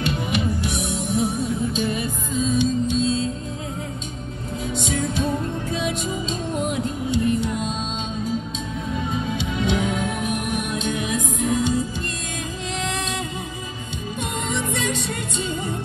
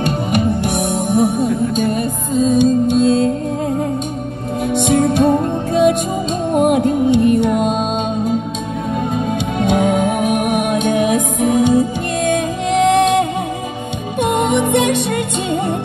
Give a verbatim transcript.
我的思念是不可触摸的网，我的思念不再是结